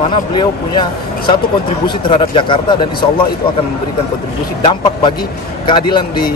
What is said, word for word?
Mana beliau punya satu kontribusi terhadap Jakarta dan insya Allah itu akan memberikan kontribusi dampak bagi keadilan di